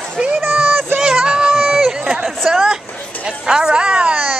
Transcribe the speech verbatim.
Sheena, say hi. All right.